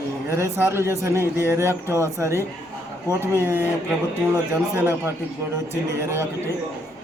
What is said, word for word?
ఇరవై సార్లు చేశాను, ఇది ఇరవై ఒకటోసారి. కూటమి ప్రభుత్వంలో జనసేన పార్టీకి కూడా వచ్చింది ఇరవై ఒకటి.